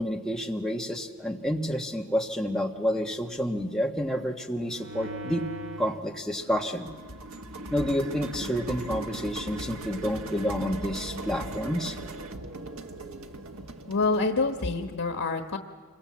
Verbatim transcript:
communication raises an interesting question about whether social media can ever truly support deep, complex discussion. Now, do you think certain conversations simply don't belong on these platforms? Well, I don't think there are